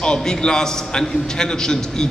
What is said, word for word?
our big glass and intelligent